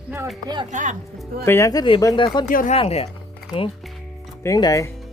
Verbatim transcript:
น่าเที่ยวทางเป็นยังคือสิเบิ่งแต่คนเที่ยวทางแท้หึเป็นจังได